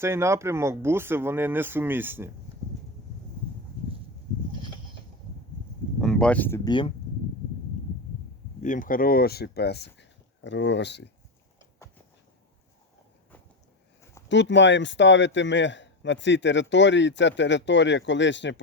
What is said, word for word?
Цей напрямок, буси, вони несумісні. Вон, бачите, Бім. Бім хороший песик. Хороший. Тут маємо ставити ми на цій території. Ця територія колишня